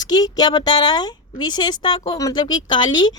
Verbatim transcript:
की क्या बता रहा है, विशेषता को, मतलब कि काली